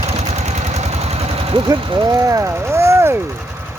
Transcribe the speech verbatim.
ลุกขึ้นเออเอ้ย